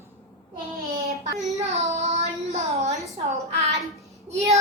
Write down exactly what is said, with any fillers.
แต่ปนอนหมอนสองอันเยอะ